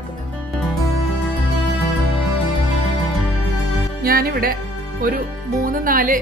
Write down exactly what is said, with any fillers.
ഞാനിവിടെ ഒരു മൂന്ന് നാല്